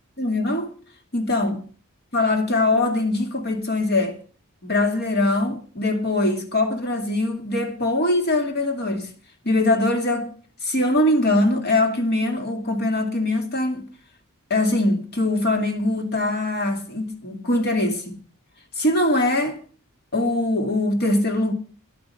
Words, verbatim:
Não viu, não? Então, falaram que a ordem de competições é Brasileirão, depois Copa do Brasil, depois é o Libertadores. Libertadores é, o- se eu não me engano, é o que menos, o campeonato que menos tá, em- é assim, que o Flamengo tá assim, com interesse. Se não é o, o terceiro lugar.